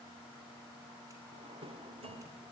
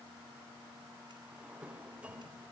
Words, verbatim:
(no speech)